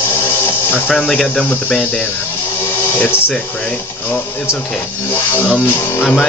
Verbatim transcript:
I finally got done with the bandana. It's sick, right? Oh, it's okay. Um, I might